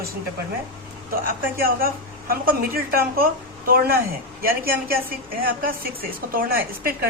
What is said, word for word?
Question paper में। तो आपका क्या होगा, हमको मिडिल टर्म को तोड़ना है, यानी कि हमें क्या है आपका सिक्स है, इसको तोड़ना है, स्प्लिट कर